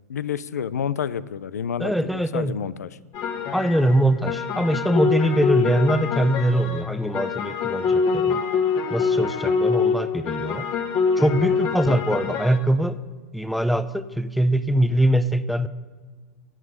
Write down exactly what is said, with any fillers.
Birleştiriyorlar, montaj yapıyorlar. İmalat evet, evet, sadece evet. montaj. Aynen öyle, montaj. Ama işte modeli belirleyenler de kendileri oluyor. Hangi malzemeyi kullanacaklarını, nasıl çalışacaklarını onlar belirliyorlar. Çok büyük bir pazar bu arada. Ayakkabı imalatı Türkiye'deki milli mesleklerden